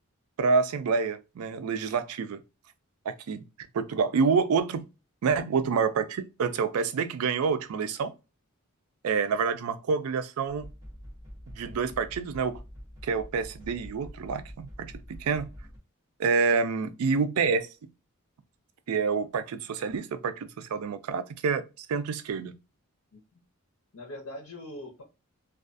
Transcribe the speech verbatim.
para a Assembleia, né, Legislativa aqui de Portugal. E o outro, né, outro maior partido, antes é o P S D, que ganhou a última eleição. É, na verdade, uma coligação de dois partidos, né, o, que é o P S D e outro lá, que é um partido pequeno, é, e o P S, que é o Partido Socialista, o Partido Social Democrata, que é centro-esquerda. Na verdade, o